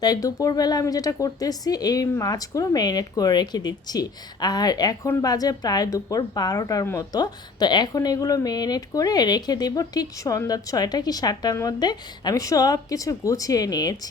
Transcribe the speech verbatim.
তাই দুপুরবেলা আমি যেটা করতেছি এই মাছগুলো ম্যারিনেট করে রেখে দিচ্ছি। আর এখন বাজে প্রায় দুপুর বারোটার মতো। তো এখন এগুলো ম্যারিনেট করে রেখে দেব। ঠিক সন্ধ্যা ছয়টা কি সাতটার মধ্যে আমি সব কিছু গুছিয়ে নিয়েছি।